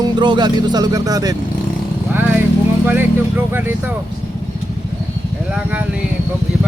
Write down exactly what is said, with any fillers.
Yung droga dito sa lugar natin. Ay, bumabalik yung droga dito. Kailangan ni eh, iba